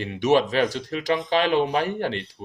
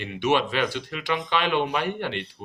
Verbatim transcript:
in duat vel chu thil tangkai lo mai ani thu